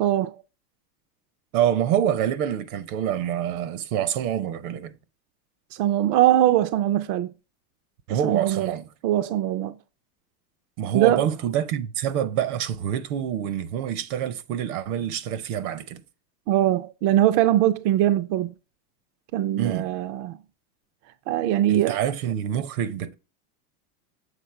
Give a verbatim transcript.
اه. اه، ما هو غالبا اللي كان طالع مع اسمه عصام عمر غالبا. عصام عمر، اه هو عصام عمر فعلا. عصام هو عصام عمر. عمر. هو عصام عمر. ما هو ده بالطو ده كان سبب بقى شهرته وان هو يشتغل في كل الاعمال اللي اشتغل فيها بعد كده. اه، لان هو فعلا بولت كان جامد برضه. كان امم. آه آه يعني. انت عارف ان المخرج